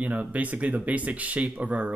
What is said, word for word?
you know, basically the basic shape of our